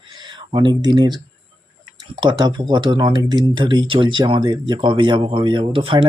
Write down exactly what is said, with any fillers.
অনেক দিনের কথোপকথন অনেক দিন ধরেই চলছে আমাদের যে কবে যাব কবে যাব তো ফাইনাল